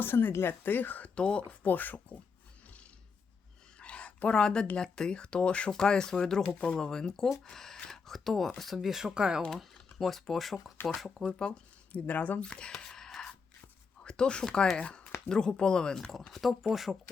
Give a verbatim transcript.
Відносини для тих, хто в пошуку. Порада для тих, хто шукає свою другу половинку, хто собі шукає, о, ось пошук, пошук випав відразу. Хто шукає другу половинку, хто в пошуку